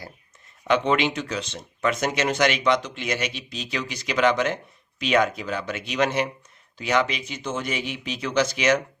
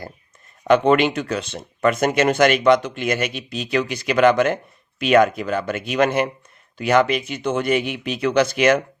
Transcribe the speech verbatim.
According to question, प्रश्न के अनुसार एक बात तो क्लियर है कि पी क्यू किसके बराबर है, पी आर के बराबर है, गिवन है। तो यहाँ पे एक चीज़ तो हो जाएगी, पी क्यू का स्क्वायर